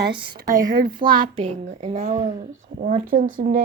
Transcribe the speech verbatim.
I heard flapping, and I was watching some